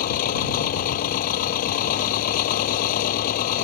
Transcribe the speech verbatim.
(no speech)